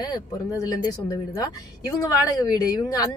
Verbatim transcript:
பிறந்ததுல இருந்தே சொந்த வீடு தான். இவங்க வாடகை வீடு. இவங்க